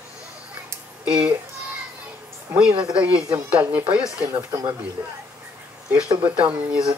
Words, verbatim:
И мы иногда ездим в дальние поездки на автомобиле, и чтобы там не